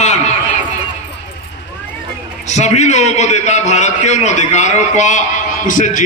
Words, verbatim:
सभी लोगों को देता है भारत के उन अधिकारों का उसे